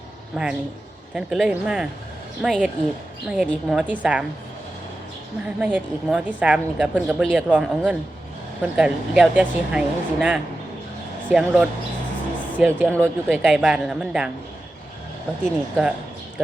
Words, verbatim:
มานี่ฉันก็เลยมาไม่เฮ็ดอีกไม่เฮ็ดอีกหมอที่สามมาไม่เฮ็ดอีกหมอที่สามนี่ก็เพิ่นก็บ่เรียกร้องเอาเงินเพิ่นก็แล้วแต่สิให้จังซี่นะเสียงรถเสียงเสียงรถอยู่ไกลๆบ้านแล้วมันดังแล้วที่นี่ก็